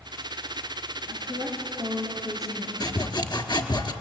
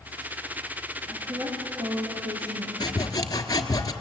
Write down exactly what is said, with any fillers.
Correct or crazy movie?